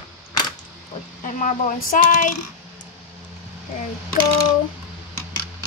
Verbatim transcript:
Put a marble inside. There we go.